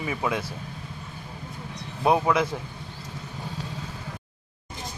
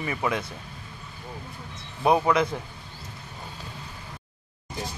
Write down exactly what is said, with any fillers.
પડે છે બહુ પડે છે।